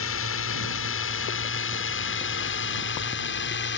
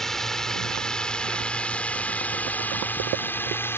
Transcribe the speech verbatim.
(no speech)